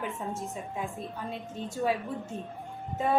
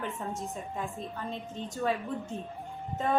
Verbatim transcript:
પણ સમજી શકતા છીએ। અને ત્રીજું હોય બુદ્ધિ, તો